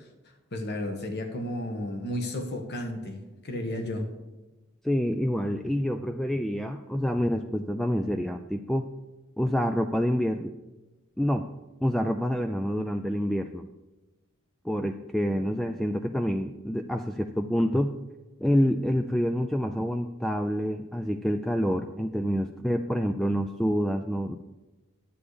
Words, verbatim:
Pues la verdad sería como muy sofocante, creería yo. Sí, igual, y yo preferiría, o sea, mi respuesta también sería tipo usar ropa de invierno. No, usar ropa de verano durante el invierno. Porque, no sé, siento que también de- hasta cierto punto el, el frío es mucho más aguantable, así que el calor, en términos que, por ejemplo, no sudas, no,